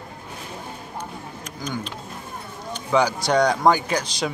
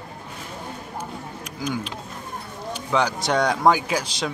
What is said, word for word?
Mm. But uh, might get some